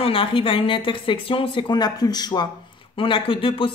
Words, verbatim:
On arrive à une intersection, c'est qu'on n'a plus le choix. On n'a que deux possibilités.